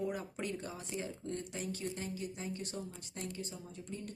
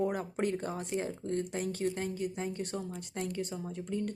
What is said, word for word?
ஓட அப்படி இருக்குது, ஆசையாக இருக்குது. Thank you thank you thank you so much thank you so much இப்படின்ட்டு